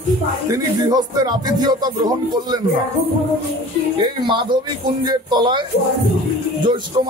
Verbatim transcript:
তিনি গৃহস্থের আতিথেয়তা গ্রহণ করলেন না। এই মাধবী কুঞ্জের তলায় জ্যৈষ্ঠ